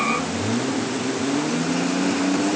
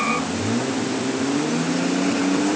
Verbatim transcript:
(no speech)